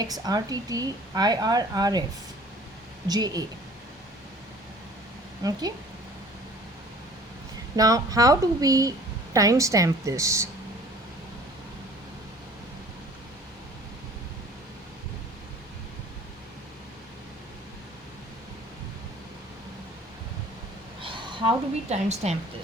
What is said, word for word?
X R T T I R R F J A. Okay. Now, how do we timestamp this? How do we timestamp this?